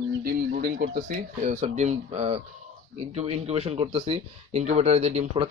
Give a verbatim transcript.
ডিম ব্রুডিং করতেছি, ডিম ইনকিউবেশন করতেছি, ইনকিউবেটরে দিয়ে ডিম ফোটাচ্ছি।